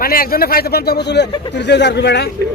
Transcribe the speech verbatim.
মানে একজনে ফাইতে পারতাম তুলে তুই যে যাবি বেড়া